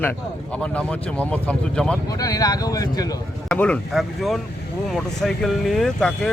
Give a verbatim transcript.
আমার নাম হচ্ছে মোহাম্মদ শামসুজ্জামান। বলুন। একজন পুরো মোটরসাইকেল নিয়ে তাকে